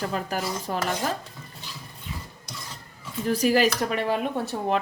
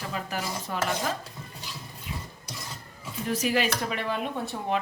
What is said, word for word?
ఇష్టపడతారు. సో అలాగా జ్యూసీగా ఇష్టపడే వాళ్ళు కొంచెం వాటర్